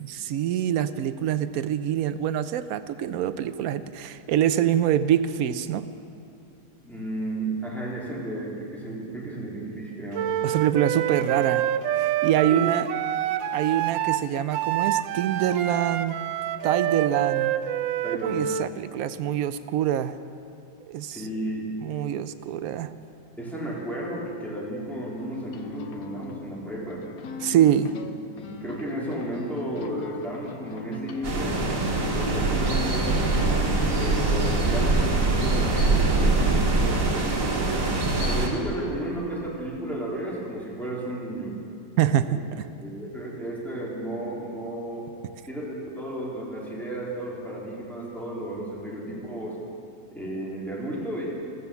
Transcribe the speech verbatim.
Sí, las películas de Terry Gilliam. Bueno, hace rato que no veo películas de... Te- Él es el mismo de Big Fish, ¿no? Mm, ajá, es el de, es el- creo que es el de Big Fish, creo. Esa película es súper rara. Y hay una, hay una que se llama, ¿cómo es? Tinderland, Tideland. Uy, Tideland. esa película es muy oscura. Es Sí, muy oscura. esa me acuerdo porque la vi con unos amigos que andamos en la prepa. Sí. Y creo que en ese momento estábamos como en ese inter de ya no sé qué qué ver. Pero yo te recomiendo que esta película la veas como si fueras un niño. Este, este, este no, no, quítate todas las ideas, todos los paradigmas, todos los estereotipos eh, de adulto y